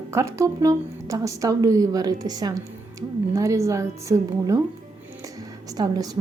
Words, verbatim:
картоплю та ставлю її варитися. Нарізаю цибулю, ставлю